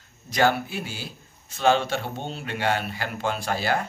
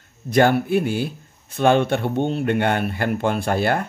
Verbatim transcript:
Jam ini selalu terhubung dengan handphone saya